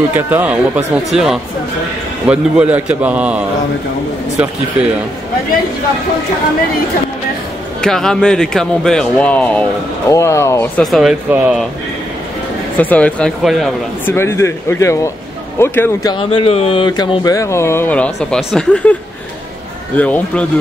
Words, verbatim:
Au Qatar, on va pas se mentir, on va de nouveau aller à Kabara, euh, se faire kiffer. Hein. Manuel, il va prendre caramel et camembert. Caramel et camembert, waouh, waouh, ça, ça va être, euh, ça, ça va être incroyable. C'est validé. Ok, bon. Ok, donc caramel, euh, camembert, euh, voilà, ça passe. Il y a vraiment plein de